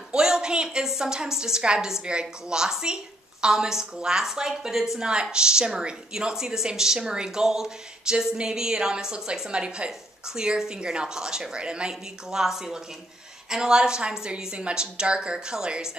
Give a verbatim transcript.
Oil paint is sometimes described as very glossy, almost glass-like, but it's not shimmery. You don't see the same shimmery gold, just maybe it almost looks like somebody put clear fingernail polish over it. It might be glossy looking. And a lot of times they're using much darker colors